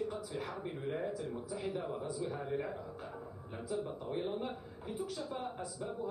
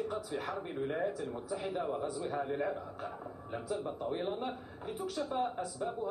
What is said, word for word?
في حرب الولايات المتحدة وغزوها للعراق لم تلبث طويلا لتكشف أسبابها.